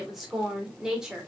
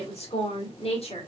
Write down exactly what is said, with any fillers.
Would scorn nature.